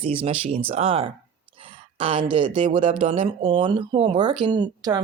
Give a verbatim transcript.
these machines are. And uh, they would have done their own homework in terms